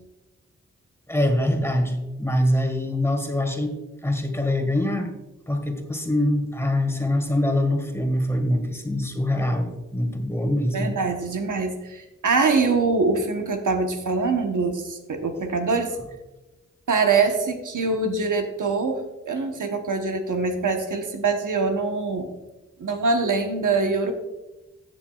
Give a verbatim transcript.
É verdade. Mas aí, nossa, eu achei, achei que ela ia ganhar. Porque, tipo assim, a encenação dela no filme foi muito, assim, surreal. Muito boa mesmo. Verdade, demais. Ah, e o, o filme que eu tava te falando, dos Pe- Os Pecadores, parece que o diretor, eu não sei qual que é o diretor, mas parece que ele se baseou num, numa lenda